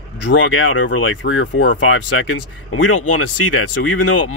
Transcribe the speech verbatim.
drug out over like three or four or five seconds, and we don't want to see that. So even though it